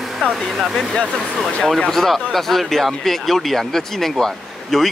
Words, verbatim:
到底哪边比较正式？我想我就不知道，但是两边有两个纪念馆。